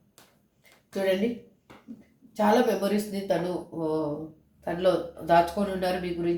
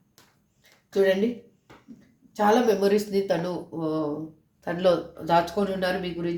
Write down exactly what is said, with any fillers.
చూడండి, చాలా మెమొరీస్ని తను తనలో దాచుకొని ఉన్నారు మీ గురించి.